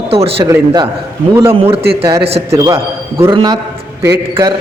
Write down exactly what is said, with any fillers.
ಹತ್ತು ವರ್ಷಗಳಿಂದ ಮೂಲ ಮೂರ್ತಿ ತಯಾರಿಸುತ್ತಿರುವ ಗುರುನಾಥ್ ಪೇಟ್ಕರ್